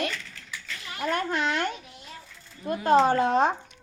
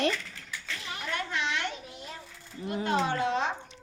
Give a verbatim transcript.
อะไรหายตัวต่อเหรอ